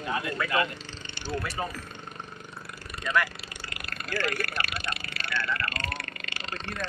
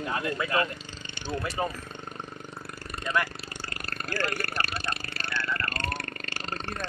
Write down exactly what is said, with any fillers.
ดูไม่ต้มดูไม่ต้มใช่ไหมเยอะอีกจับแล้วจับแล้วจับต้องไปที่ไหน